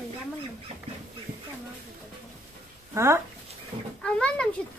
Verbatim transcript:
Aman nam şut. Ha? Aman nam şut.